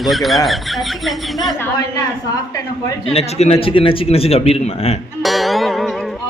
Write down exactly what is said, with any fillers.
ஓகேவா? நச்சுக்கு நச்சுக்கு நச்சுக்கு நச்சுக்கு அப்படி இருக்குமா?